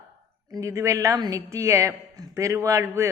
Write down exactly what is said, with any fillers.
இதுவெல்லாம் நித்திய பெருவாழ்வு